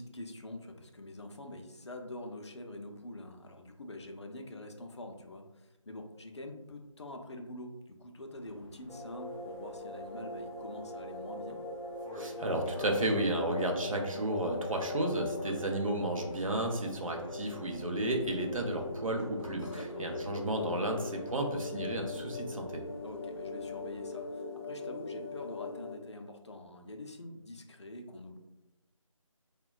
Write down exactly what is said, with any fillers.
Petite question, tu vois? Parce que mes enfants, bah, ils adorent nos chèvres et nos poules, hein. Alors du coup, bah, j'aimerais bien qu'elles restent en forme, tu vois? Mais bon, j'ai quand même peu de temps après le boulot. Du coup, toi, tu as des routines simples pour voir si un animal, bah, il commence à aller moins bien? Alors tout à fait, oui, hein, regarde chaque jour euh, trois choses, si tes animaux mangent bien, s'ils sont actifs ou isolés, et l'état de leur poil ou plumes. Et un changement dans l'un de ces points peut signaler un souci de santé. Ok, bah, je vais surveiller ça. Après, je t'avoue que j'ai peur de rater un détail important, hein. Il y a des signes discrets qu'on oublie.